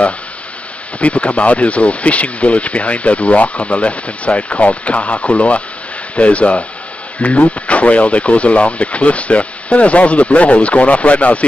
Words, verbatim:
Uh, people come out. There's a little fishing village behind that rock on the left-hand side called Kahakuloa. There's a loop trail that goes along the cliffs there. And there's also the blowhole that's going off right now. See